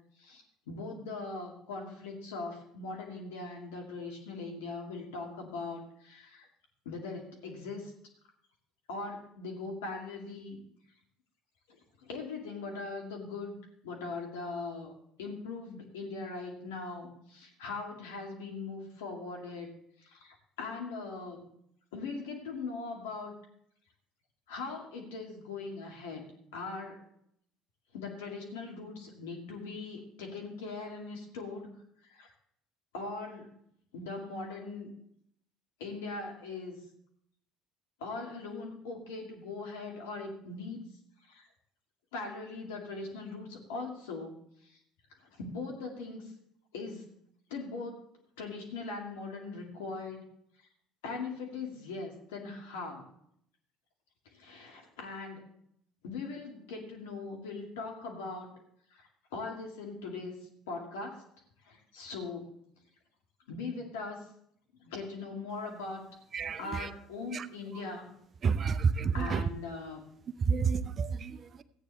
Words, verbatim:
both the conflicts of modern India and the traditional India. Will talk about whether it exists or they go parallelly, everything, what are the good, what are the improved India right now, how it has been moved forwarded, and uh, we'll get to know about how it is going ahead. Are the traditional roots need to be taken care and stored, or the modern India is all alone okay to go ahead, or it needs parallelly the traditional roots also? Both the things, is the both traditional and modern required, and if it is yes, then how? And we will get to know, we'll talk about all this in today's podcast. So be with us, get to know more about our own India, and uh,